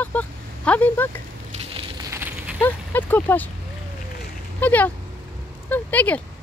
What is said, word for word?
بق بق ها فين بك ها هاد كوباج هادي ها داقل